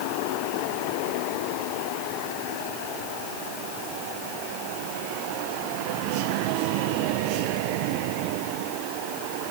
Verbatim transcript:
(no speech)